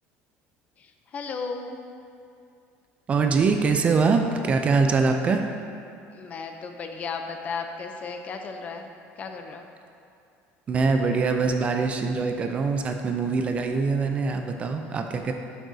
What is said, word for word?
Hello. और जी कैसे हो आप? क्या क्या हाल चाल आपका? मैं तो बढ़िया, आप बताएं, आप कैसे हैं? क्या चल रहा है? क्या कर रहे हो? मैं बढ़िया, बस बारिश एंजॉय कर रहा हूँ, साथ में मूवी लगाई हुई है मैंने। आप बताओ, आप क्या कर